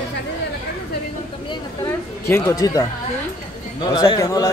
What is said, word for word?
Salir de la casa se vino también atrás. ¿Quién, Conchita? Sí. No, o sea que no la